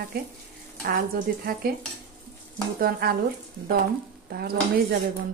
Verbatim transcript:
থাকে আর যদি থাকে নতুন আলুর দম তাহলে জমেই যাবে বন্ধু।